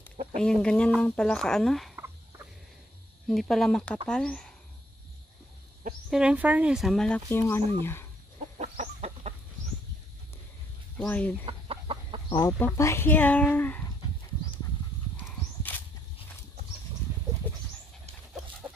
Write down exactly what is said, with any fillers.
Ayan, ganyan lang pala ka ano. Hindi pala makapal. Pero in fairness, ha, malaki yung ano niya. Wide. Oh, papaya.